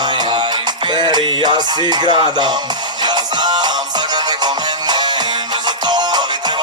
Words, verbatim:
Feria si grada.